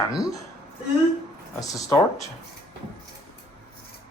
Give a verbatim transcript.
And as a start,